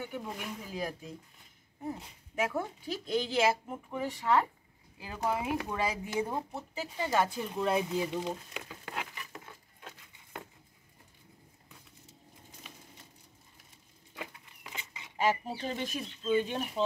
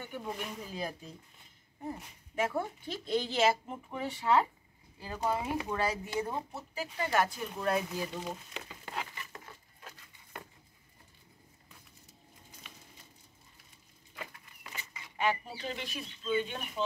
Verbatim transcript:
থেকে বোগেনভেলিয়াতে। হ্যাঁ দেখো ঠিক এই যে এক মুঠ করে সার এরকম আমি গোড়ায় দিয়ে দেবো, প্রত্যেকটা গাছের গোড়ায় দিয়ে দেবো। এক মুঠের বেশি প্রয়োজন হয়